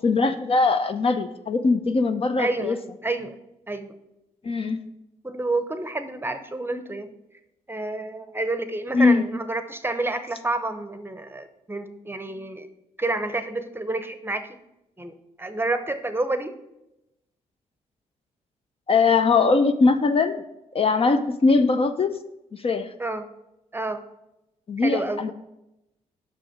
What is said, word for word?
بس البراند ده اجنبي، حاجات اللي بتيجي من بره ايوه كويسه. ايوه ايوه امم كله كل حد بيبقى عارف شغلانته يعني. آه عايزه اقول لك ايه، مثلا امم ما جربتيش تعملي اكله صعبه من, من يعني كده عملتها في البيت ونجحت معاكي؟ يعني جربتي التجربه دي؟ آه هقول لك مثلا، آه، عملت صينيه بطاطس بالفراخ. اه اه دي حلو قوي. انا